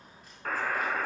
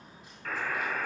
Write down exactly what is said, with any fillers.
(no speech)